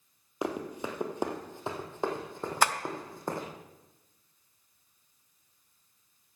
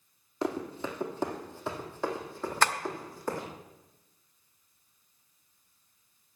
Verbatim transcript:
(no speech)